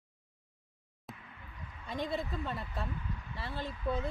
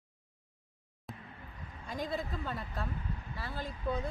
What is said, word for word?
அனைவருக்கும் வணக்கம். நாங்கள் இப்போது